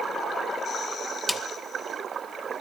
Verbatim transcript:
(no speech)